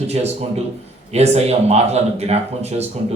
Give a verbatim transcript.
చేసుకుంటూ యేసయ్య మాటలను జ్ఞాపకం చేసుకుంటూ